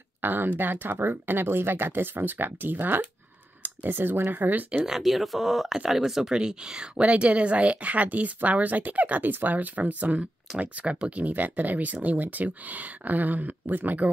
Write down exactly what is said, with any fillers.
um, bag topper, and I believe I got this from Scrap Diva. This is one of hers. Isn't that beautiful? I thought it was so pretty. What I did is I had these flowers. I think I got these flowers from some like scrapbooking event that I recently went to um, with my girl.